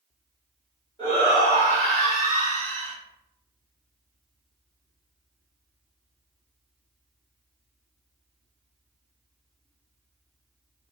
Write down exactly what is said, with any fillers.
(no speech)